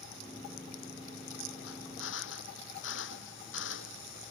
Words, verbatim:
(no speech)